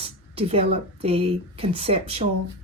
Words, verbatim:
develop the conceptual